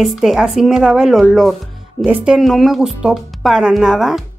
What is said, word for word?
Este, así me daba el olor. Este no me gustó para nada.